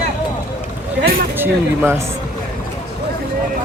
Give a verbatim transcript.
চিংড়ি মাছ